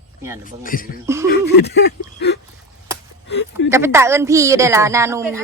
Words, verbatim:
เนี่ยเบิ่งจะเป็นตาเอิ้นพี่อยู่ได้ล่ะนานุ่ม